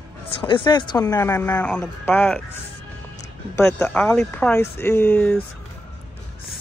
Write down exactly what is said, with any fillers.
It says twenty-nine ninety-nine on the box, but the Ollie price is